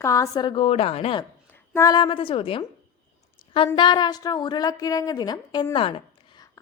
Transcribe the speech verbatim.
കാസർഗോഡാണ്. നാലാമത്തെ ചോദ്യം, അന്താരാഷ്ട്ര ഉരുളക്കിഴങ്ങ് ദിനം എന്നാണ്?